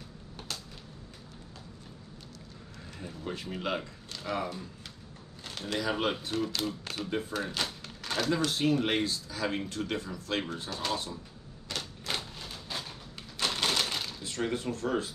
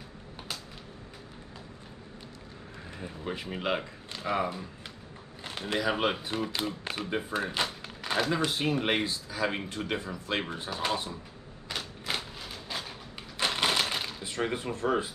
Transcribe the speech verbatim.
Wish me luck. Um, and they have like two, two, two different. I've never seen Lay's having two different flavors. That's awesome. Let's try this one first.